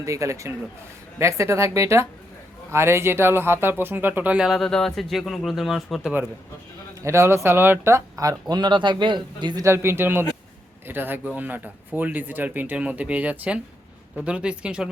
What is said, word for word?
এই কালেকশনগুলো। ব্যাক সাইডটা থাকবে এটা, আর এই যেটা হলো হাতার পোষণটা টোটালি আলাদা দেওয়া আছে, যে কোনো গ্রুপের মানুষ পড়তে পারবে। এটা হলো সালোয়ারটা, আর ওন্নাটা থাকবে ডিজিটাল প্রিন্টের মধ্যে। এটা থাকবে ওন্নাটা ফুল ডিজিটাল প্রিন্টের মধ্যে পেয়ে যাচ্ছেন। তো দ্রুত স্ক্রিনশট